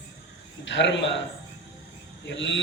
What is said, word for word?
ಧರ್ಮ ಎಲ್ಲ